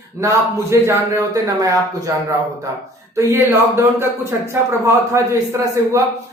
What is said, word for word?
ना आप मुझे जान रहे होते, ना मैं आपको जान रहा होता। तो ये लॉकडाउन का कुछ अच्छा प्रभाव था जो इस तरह से हुआ।